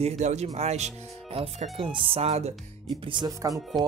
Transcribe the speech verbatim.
dela demais, ela fica cansada e precisa ficar no colo